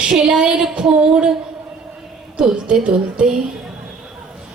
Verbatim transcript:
সেলাইয়ের ফোঁড় তুলতে তুলতে